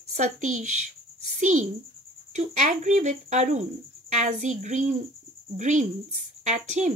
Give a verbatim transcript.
Satish seemed to agree with Arun as he grin, grins at him.